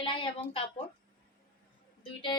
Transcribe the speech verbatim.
সেলাই এবং কাপড় দুইটাই